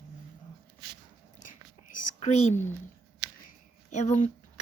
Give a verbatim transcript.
ice cream এবং